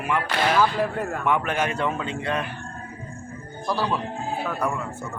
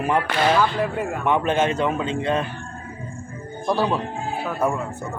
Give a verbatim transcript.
மாப்பிள்ளை மாப்பிள்ளை எப்படி இருக்கா? மாப்பிள்ளைக்காக ஜெபம் பண்ணிங்க. சொல்கிறேன் போ. அவ்வளோ சொல்கிறேன்.